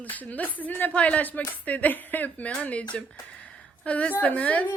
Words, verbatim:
dışında sizinle paylaşmak istedi. Öpme anneciğim. Hazırsanız